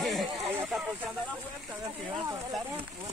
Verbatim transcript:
Ella está pulsando la puerta, a ver si va a soltar.